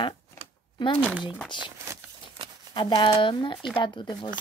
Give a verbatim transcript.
a Manu, gente. A da Ana e da Duda eu vou